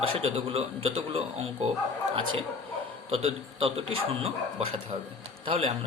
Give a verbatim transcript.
পাশে যতগুলো যতগুলো অঙ্ক আছে তত ততটি শূন্য বসাতে হবে। তাহলে আমরা